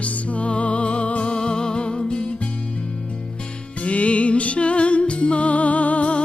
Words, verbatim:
Some ancient mind